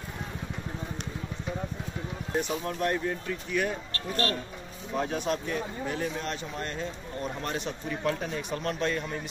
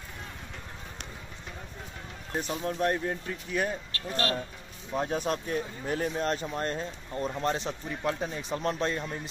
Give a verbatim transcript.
सलमान भाई भी एंट्री की है ख्वाजा साहब के मेले में। आज हम आए हैं और हमारे साथ पूरी पलटन है। एक सलमान भाई हमें